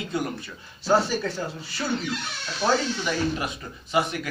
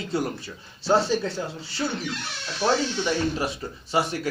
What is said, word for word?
curriculum. So, according to the interest,